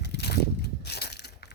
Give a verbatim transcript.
(no speech)